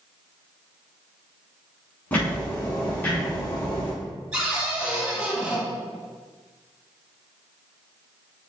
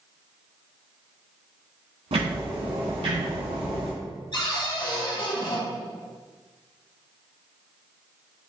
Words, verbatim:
(no speech)